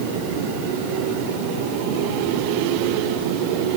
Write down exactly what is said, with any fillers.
(no speech)